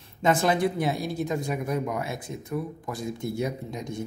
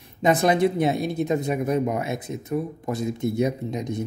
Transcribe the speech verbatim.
Dan selanjutnya ini kita bisa ketahui bahwa X itu positif tiga pindah di sini.